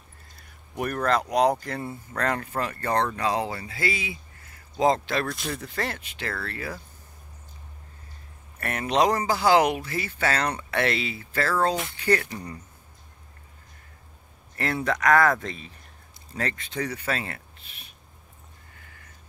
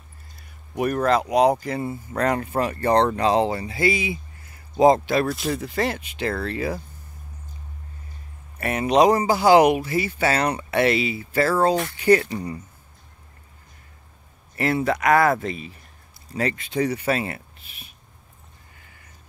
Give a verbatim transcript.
we were out walking around the front yard and all, and he walked over to the fenced area, and lo and behold, he found a feral kitten in the ivy next to the fence.